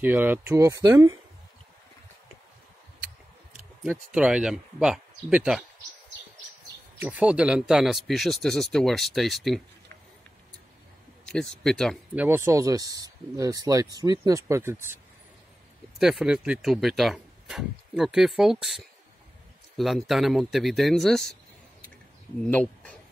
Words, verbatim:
Here are two of them. Let's try them. Bah, bitter. For the Lantana species, this is the worst tasting. It's bitter. There was also a slight sweetness, but it's definitely too bitter. Okay, folks. Lantana montevidensis? Nope.